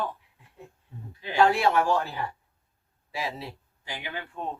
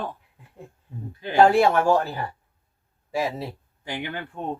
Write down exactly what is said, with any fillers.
เจ้าเลี้ยงไว้บ่นี่ฮะแต่นี่แต่งก็แม่พู